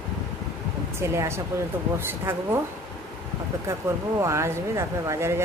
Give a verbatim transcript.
ছেলে আসা পর্যন্ত বসে থাকবো, অপেক্ষা করবো, ও আসবে, তারপরে বাজারে